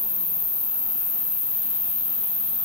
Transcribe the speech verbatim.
(no speech)